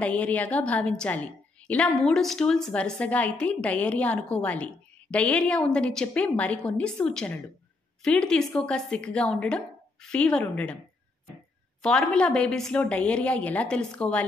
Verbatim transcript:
డయేరియాగా భావించాలి. ఇలా మూడు స్టూల్స్ వరుసగా అయితే డయేరియా అనుకోవాలి. డయేరియా ఉందని చెప్పే మరికొన్ని సూచనలు: ఫీడ్ తీసుకోక సిక్గా ఉండడం, ఫీవర్ ఉండడం. ఫార్ములా బేబీస్లో డయేరియా ఎలా తెలుసుకోవాలి?